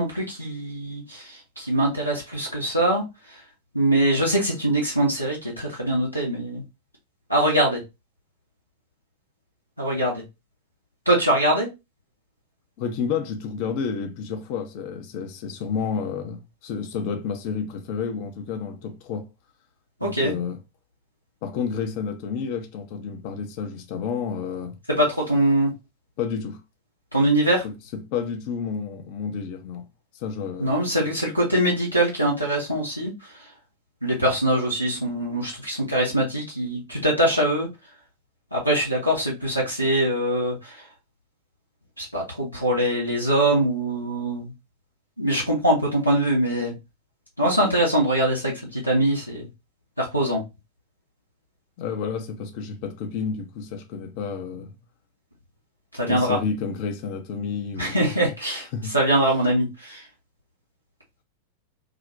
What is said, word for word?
non plus qui qui m'intéresse plus que ça, mais je sais que c'est une excellente série qui est très très bien notée, mais à regarder. À regarder. Toi, tu as regardé? Breaking Bad, j'ai tout regardé et plusieurs fois. C'est c'est- c'est sûrement, euh, c'est- ça doit être ma série préférée ou en tout cas dans le top trois. Ok, Donc, euh, par contre, Grey's Anatomy, là, que je t'ai entendu me parler de ça juste avant, euh, c'est pas trop ton pas du tout. ton univers? C'est c'est pas du tout mon, mon délire, non. Ça, je... Non, mais c'est le, c'est le côté médical qui est intéressant aussi. Les personnages aussi sont, je trouve qu'ils sont charismatiques, ils- tu t'attaches à eux. Après, je suis d'accord, c'est plus axé, euh, c'est pas trop pour les, les hommes ou. Mais je comprends un peu ton point de vue, mais non, c'est intéressant de regarder ça avec sa petite amie, c'est reposant. Euh, voilà, c'est parce que j'ai pas de copine, du coup, ça, je connais pas euh, Ça des viendra. séries comme Grey's Anatomy ou... Ça viendra, mon ami.